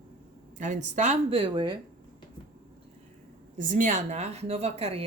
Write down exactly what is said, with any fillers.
A więc tam były zmiana, nowa kariera.